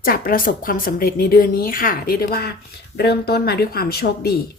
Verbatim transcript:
จะประสบความสำเร็จในเดือนนี้ค่ะเรียกได้ว่าเริ่มต้นมาด้วยความโชคดี